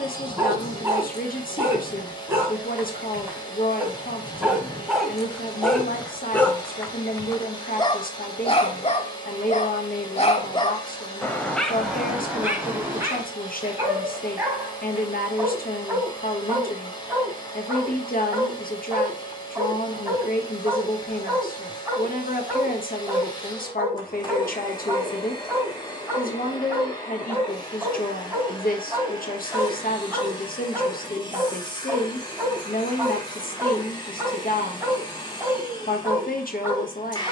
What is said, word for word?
This was done with the most rigid secrecy, with what is called royal promptitude, and with that moonlight silence recommended and practiced by Bacon, and later on made law by Boxer, for affairs connected with the chancellorship and the state, and in matters termed parliamentary. Every deed done is a draft drawn on a great invisible paymaster. Whenever a parent settled a victim, Sparklefacer tried to exhibit, his wonder had equaled his joy, this which are so savagely disinterested that they sting, knowing that to sting is to die. Barkilphedro was like